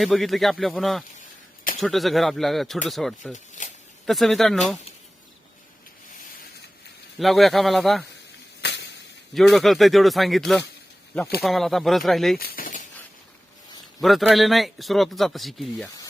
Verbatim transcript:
हे बघितलं की आपल्या पुन्हा छोटंसं घर आपल्याला छोटंसं वाटतं. तसं मित्रांनो लागूया कामाला. आता जेवढं कळतंय तेवढं सांगितलं. लागतो कामाला आता. बरंच राहिलंय बरंच राहिले नाही सुरुवातच आता शिकली या.